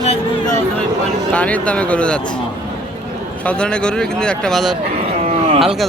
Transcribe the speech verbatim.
পানির দামে গরু যাচ্ছে, সব ধরনের গরুর কিন্তু একটা বাজার হালকা